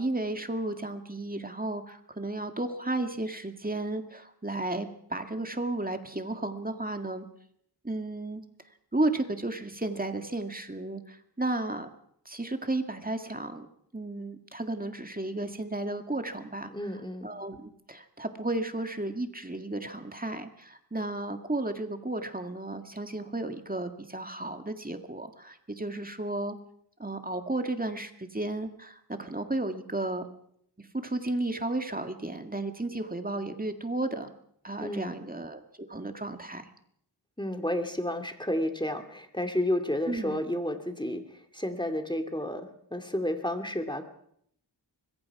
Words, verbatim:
因为收入降低，然后可能要多花一些时间来把这个收入来平衡的话呢，嗯，如果这个就是现在的现实，那其实可以把它想，嗯，它可能只是一个现在的过程吧，嗯嗯。嗯，它不会说是一直一个常态。那过了这个过程呢，相信会有一个比较好的结果。也就是说，呃，熬过这段时间，那可能会有一个你付出精力稍微少一点，但是经济回报也略多的，啊，这样一嗯。个平衡的状态。嗯，我也希望是可以这样，但是又觉得说嗯。以我自己现在的这个，呃，思维方式吧